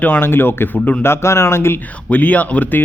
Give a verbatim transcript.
ആണെങ്കിൽ okay, food ഉണ്ടാക്കാനാണെങ്കിൽ വലിയ വൃത്തി